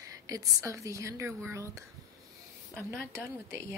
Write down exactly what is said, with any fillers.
It's of the underworld. I'm not done with it yet.